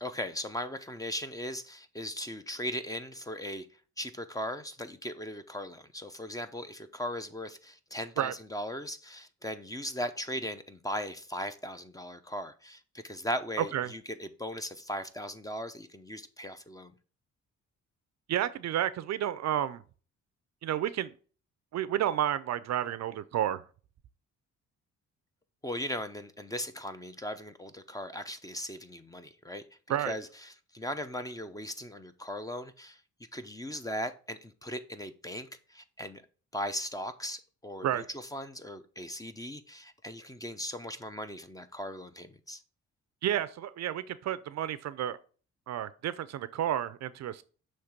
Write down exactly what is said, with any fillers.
Okay, so my recommendation is is to trade it in for a cheaper car so that you get rid of your car loan. So for example, if your car is worth Right. ten thousand dollars then use that trade-in and buy a five thousand dollars car because that way Okay. you get a bonus of five thousand dollars that you can use to pay off your loan. Yeah, I could do that because we don't, um, you know, we can, we, we don't mind like driving an older car. Well, you know, and then in this economy, driving an older car actually is saving you money, right? Right. Because the amount of money you're wasting on your car loan, you could use that and, and put it in a bank and buy stocks or Right. mutual funds or a C D, and you can gain so much more money from that car loan payments. Yeah. So that- yeah, we could put the money from the uh, difference in the car into a s-